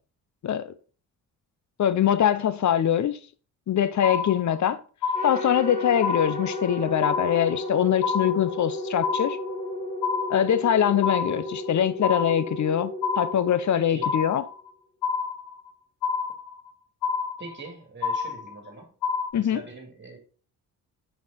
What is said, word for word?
Ee, Böyle bir model tasarlıyoruz detaya girmeden. Daha sonra detaya giriyoruz müşteriyle beraber. Eğer işte onlar için uygunsa o structure. E, detaylandırmaya giriyoruz. İşte renkler araya giriyor, typografi araya giriyor. Peki, e, şöyle diyeyim o zaman. Hı hı. Mesela benim e,